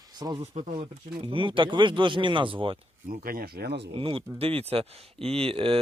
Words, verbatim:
Сразу спитали причину. Ну так ви ж повинні назвати. Ну, звісно, я назвав. Ну, дивіться, і... Е...